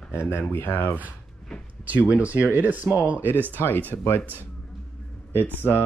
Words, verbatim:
And then we have two windows here. It is small, it is tight, but it's uh